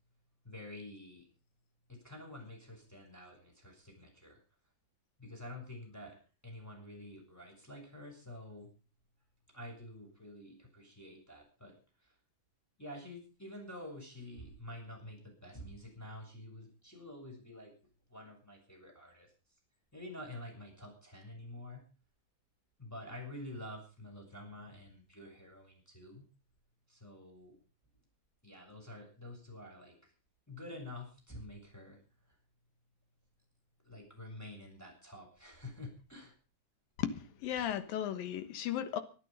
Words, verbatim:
very. It's kind of what makes her stand out, and it's her signature. Because I don't think that anyone really writes like her, so I do really appreciate that. But yeah, she even though she might not make the best music now, she was she will always be like one of my favorite artists. Maybe not in like my top ten anymore, but I really love Melodrama and Pure Heroine too. So yeah, those are those two are like good enough to make her like remain in that top. Yeah, totally. She would.